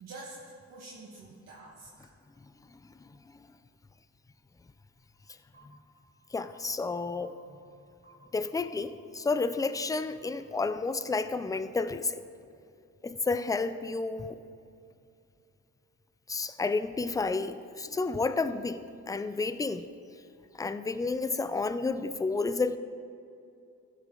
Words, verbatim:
just pushing through tasks. Yeah, so definitely. So reflection in almost like a mental reset. It's a help you s- identify so what a big and waiting and beginning is a on your before is a